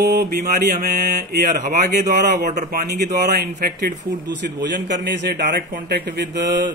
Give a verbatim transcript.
तो बीमारी हमें एयर हवा के द्वारा, वाटर पानी के द्वारा, इन्फेक्टेड फूड दूषित भोजन करने से, डायरेक्ट कांटेक्ट विद